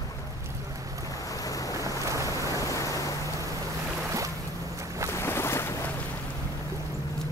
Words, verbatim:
(no speech)